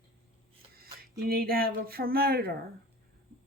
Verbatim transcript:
You need to have a promoter.